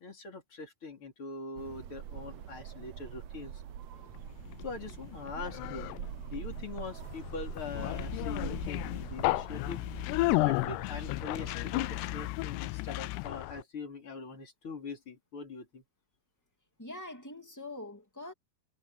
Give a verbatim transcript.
instead of drifting into their own isolated routines. So I just want to ask you, do you think once people uh, see you taking the initiative, it will kind of restrict the drifting instead of uh, assuming everyone is too busy? What do you think? Yeah, I think so.